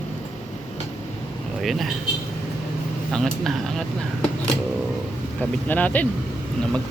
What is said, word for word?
O yun na, angat na angat na. So kabit na natin na mag